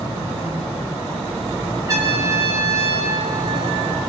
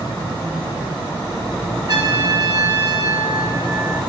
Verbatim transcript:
(no speech)